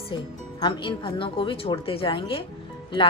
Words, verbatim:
से हम इन फंदों को भी छोड़ते जाएंगे।